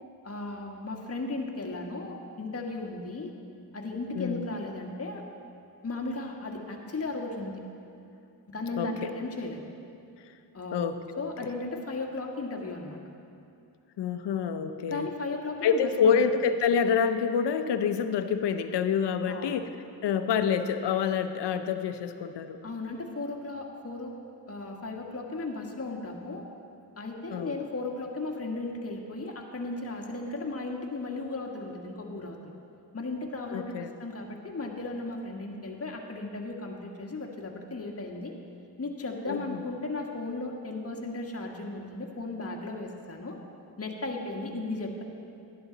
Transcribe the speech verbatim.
ఆహ్, మా friend ఇంటికెళ్ళాను. Interview ఉంది. అది హ్మ్. ఇంటికెందుకు రాలేదంటే, మామూలుగా అది యాక్చువల్లీ ఆ రోజుంది. కానీ నేను దాన్ని ఓకే. అటెండ్ చేయలేదు. ఆహ్, ఓకే. So, okay. అదేంటంటే ఫైవ్ ఓ క్లాక్‌కి ఇంటర్వ్యూ అనమాట. ఆహా! ఓకే. కానీ ఫైవ్ ఓ క్లాక్‌కి నేను అయితే ఫోన్ బస్సెళ్ళిపోయాను. ఎందుకు ఎత్తాలి అనడానికి గూడా ఇక్కడ రీజన్ దొరికిపోయింది. ఇంటర్వ్యూ గాబట్టి అవును. ఆహ్, పర్లేదు చ వాళ్ళు అర్థ్ అర్థం చేసేసుకుంటారు. అవును. అంటే ఫోర్ ఓ క్లా ఫోర్ ఆహ్, ఫైవ్ ఓ క్లాక్‌కి మేము బస్‌లో ఉంటాము. అయితే నేను అవును. ఫోర్ ఓ క్లాక్‌కి మా ఫ్రెండ్ ఇంటికెళ్ళిపోయి అక్కడి నుంచి రాసాను. ఎందుకంటే మా ఇంటికి మళ్ళీ ఊరవతల ఉంటది. ఇంకొక ఊరవతల. మన ఇంటికి రావాలంటే ఓకే. కష్టం కాబట్టి మధ్యలో ఉన్న మా ఫ్రెండ్ ఇంటికెళ్ళిపోయి అక్కడ ఇంటర్వ్యూ కంప్లీట్ చేసి వచ్చేటప్పటికి లేట్ అయింది. నీకు చెప్దాం హుహు. అనుకుంటే నా ఫోన్‌లో టెన్ పర్సెంట్ ఛార్జింగ్ ఉందని ఫోన్ బ్యాగ్‌లో వేసేసాను. నెట్ అయిపోయింది. ఇన్ని చెప్పా.